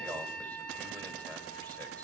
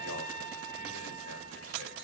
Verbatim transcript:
the office a few minutes after six.